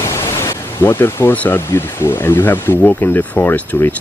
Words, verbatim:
Waterfalls are beautiful and you have to walk in the forest to reach